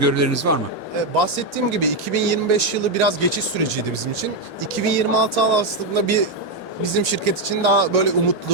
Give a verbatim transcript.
Görüleriniz var mı? Ee, bahsettiğim gibi iki bin yirmi beş yılı biraz geçiş süreciydi bizim için. iki bin yirmi altı aslında bir bizim şirket için daha böyle umutlu,